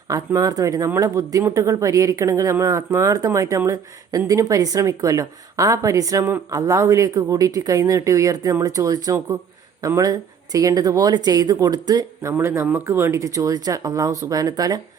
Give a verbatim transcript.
ആത്മാർത്ഥമായിട്ട് നമ്മളെ ബുദ്ധിമുട്ടുകൾ പരിഹരിക്കണമെങ്കിൽ നമ്മൾ ആത്മാർത്ഥമായിട്ട് നമ്മൾ എന്തിനും പരിശ്രമിക്കുമല്ലോ. ആ പരിശ്രമം അള്ളാഹുവിലേക്ക് കൂടിയിട്ട് കൈനീട്ടി ഉയർത്തി നമ്മൾ ചോദിച്ചു നോക്കൂ. നമ്മൾ ചെയ്യേണ്ടതുപോലെ ചെയ്തു കൊടുത്ത് നമ്മൾ നമുക്ക് വേണ്ടിയിട്ട് ചോദിച്ചാൽ അള്ളാഹു സുബ്ഹാനഹു വ തആല